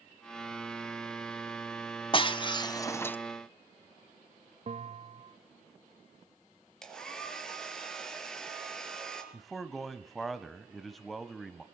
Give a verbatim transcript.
Before going farther, it is well to rem-